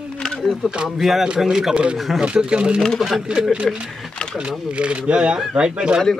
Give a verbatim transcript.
तो काम we are अतरंगी कपल। आपका नाम? या या राइट बाय साइड।